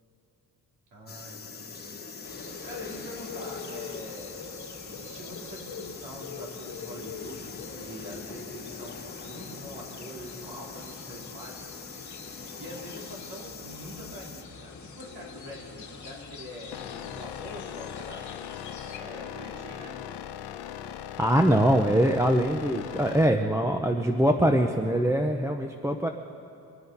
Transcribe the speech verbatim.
Ah, entendi. Cara, deixa eu perguntar. É... Tipo, essa discussão dos atores de Hollywood, e às vezes eles são muito bons atores, com altas carismáticas, e às vezes só são muito atraentes. O que você acha do Brad Pitt? Você acha que ele é Ah, não, é além de. É, uma- de boa aparência, né? Ele é realmente boa aparência.